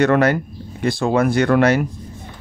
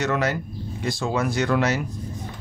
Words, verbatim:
zero nine. Okay, so one zero nine